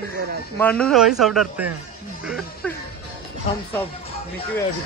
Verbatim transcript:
मानू से वही सब डरते हैं। हम सब